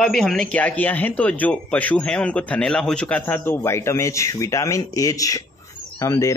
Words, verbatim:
अभी हमने क्या किया है, तो जो पशु हैं उनको थनैला हो चुका था, तो विटामिन विटामिन एच हम दे